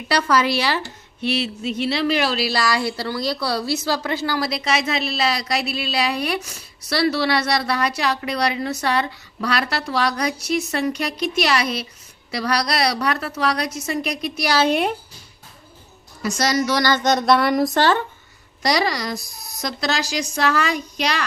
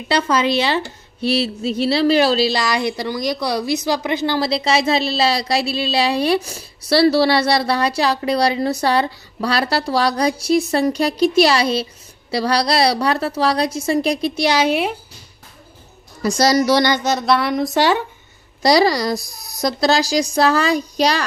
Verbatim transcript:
मेटाफारिया ही हिनं मिळवलेला आहे। तर मग एक वीसवा प्रश्नामध्ये काय झालेलं आहे, काय दिलेले आहे, सन दोन हजार दहाच्या आकडेवारीनुसार भारतात वाघाची संख्या किती आहे। तर भागा भारतात वाघाची संख्या किती आहे सन दोन हजार दहा नुसार, तर सतराशे सहा ह्या